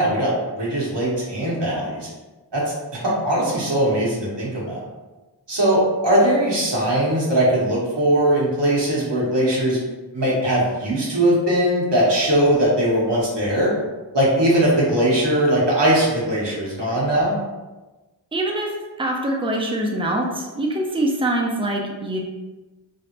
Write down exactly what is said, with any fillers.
Yeah, we got bridges, lakes, and valleys. That's honestly so amazing to think about. So, are there any signs that I could look for in places where glaciers might have used to have been that show that they were once there? Like, even if the glacier, like the ice of the glacier is gone now? Even if after glaciers melt, you can see signs like you